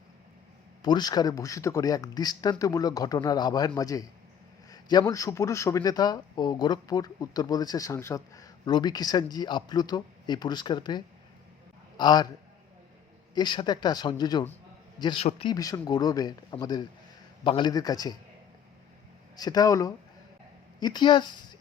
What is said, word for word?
পুরস্কারে ভূষিত করে এক দৃষ্টান্তমূলক ঘটনার আবহের মাঝে যেমন সুপুরুষ অভিনেতা ও গোরখপুর উত্তরপ্রদেশের সাংসদ রবি কিষাণজি আপ্লুত এই পুরস্কার পেয়ে, আর এর সাথে একটা সংযোজন যেটা সত্যিই ভীষণ গৌরবের আমাদের বাঙালিদের কাছে, সেটা হলো ইতিহাস